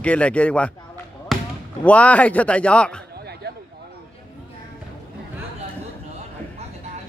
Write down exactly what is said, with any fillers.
Kia này kia đi qua. Quay cho tài giọt.